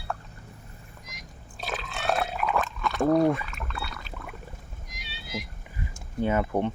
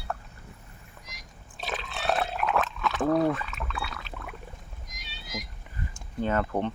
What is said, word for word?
อู้เนี่ยผม